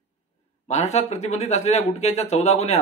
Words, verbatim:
महाराष्ट्रात प्रतिबंधित असलेल्या गुटख्याच्या चौदा गुन्ह्या